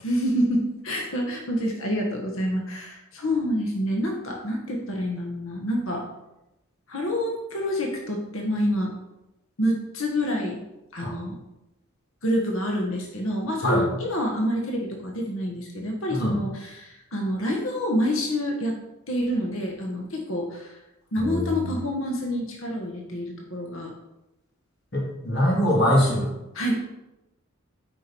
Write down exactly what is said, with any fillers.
うん、ほんとですか、ありがとうございます。そうですね、なんか、なんて言ったらいいんだろうな、なんか、ハロープロジェクトって、ま、今、むっつぐらい、あの、グループがあるんですけど、ま、その、はい。今はあまりテレビとかは出てないんですけど、やっぱりうん。その、あの、ライブを毎週やっているので、あの、結構、う生歌のパん。フォーマンスに力を入れているところがえ、ライブを毎週。はい。